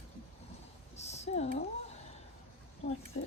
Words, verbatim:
So, like this.